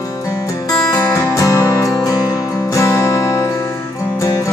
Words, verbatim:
(no speech)